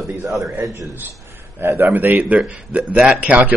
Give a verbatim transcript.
these other edges. Uh, I mean, they th- that calculus